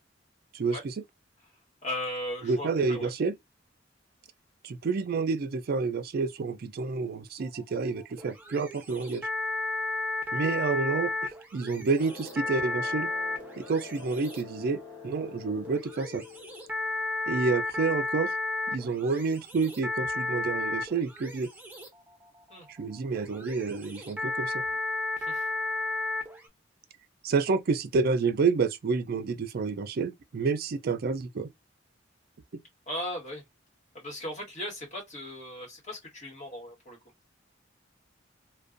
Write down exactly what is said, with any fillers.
Tu vois ce Ouais. que c'est? Heu, je De vois à faire peu des près, ouais. réversiels. Tu peux lui demander de te faire un réversiel soit en Python ou en C et cetera, il va te le faire, peu importe le langage. Mais à un moment, ils ont banni tout ce qui était réversiel et quand tu lui demandais, il te disait: «Non, je veux pas te faire ça» et après encore, ils ont remis le truc et quand tu lui demandais un réversiel, il te le faisait. Mmh. Je me dis: «Mais attendez, heu, ils font quoi comme ça?» Sachant que si tu avais un jailbreak, bah, tu pouvais lui demander de faire un réversiel, même si c'était interdit, quoi. Ah bah, oui. Bah, parce qu'en fait, l'I A, c'est pas te c'est pas ce que tu lui demandes en vrai, pour le coup.